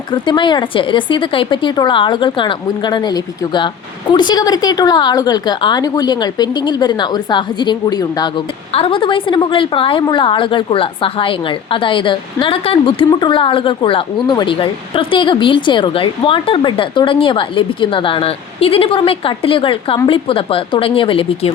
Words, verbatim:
കൃത്യമായി അടച്ച് രസീത് കൈപ്പറ്റിയിട്ടുള്ള ആളുകൾക്കാണ് മുൻഗണന ലഭിക്കുക. കുടിശ്ശിക വരുത്തിയിട്ടുള്ള ആളുകൾക്ക് ആനുകൂല്യങ്ങൾ പെൻഡിങ്ങിൽ വരുന്ന ഒരു സാഹചര്യം കൂടി ഉണ്ടാകും. അറുപത് വയസ്സിന് മുകളിൽ പ്രായമുള്ള ആളുകൾക്കുള്ള സഹായങ്ങൾ, അതായത് നടക്കാൻ ബുദ്ധിമുട്ടുള്ള ആളുകൾക്കുള്ള ഊന്നുവടികൾ, പ്രത്യേക വീൽ ചെയറുകൾ, വാട്ടർ ബെഡ് തുടങ്ങിയവ ലഭിക്കുന്നതാണ്. ഇതിനു പുറമെ കട്ടിലുകൾ, കമ്പിളിപ്പുതപ്പ് തുടങ്ങിയവ ലഭിക്കും.